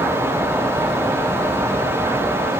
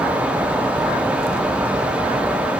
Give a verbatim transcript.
(no speech)